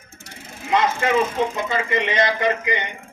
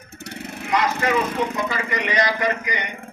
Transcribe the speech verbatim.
master उसको पकड़ के ले आकर के